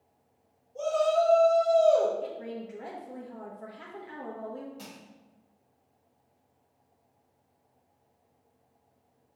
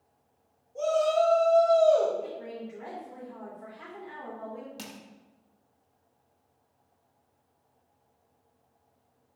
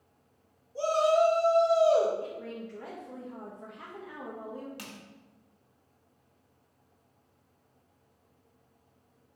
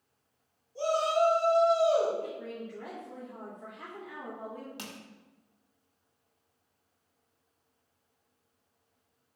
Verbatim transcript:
Woo! It rained dreadfully hard for half an hour while we were...